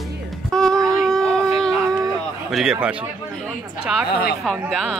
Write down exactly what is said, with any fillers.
What'd you get, Pachi? Chocolate fondant.